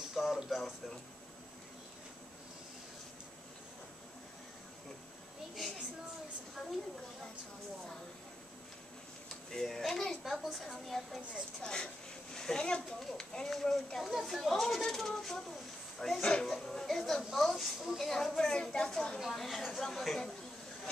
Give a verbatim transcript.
thought about them. Maybe it's not as I'm gonna go back to the wall. Yeah. And there's bubbles coming up in the tub. And a boat. And a road down the boat. Oh, there's all bubbles. There's a, there's a boat and a rubber duck on the water.